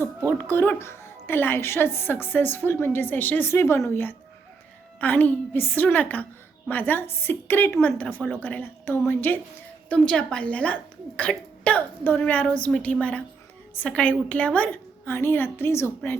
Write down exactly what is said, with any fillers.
Support करून त्याला आयुष्यात सक्सेसफुल म्हणजेच यशस्वी बनवूयात. आणि विसरू नका माझा सिक्रेट मंत्र फॉलो करायला, तो म्हणजे तुमच्या पाल्याला घट्ट दोन वेळा रोज मिठी मारा, सकाळी उठल्यावर आणि रात्री झोपण्याच्या